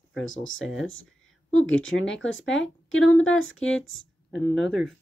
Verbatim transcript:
Frizzle says. We'll get your necklace back. Get on the bus, kids. Another